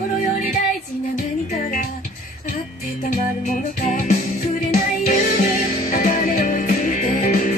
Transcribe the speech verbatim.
心より大事な何かがあってたまるものか。触れないように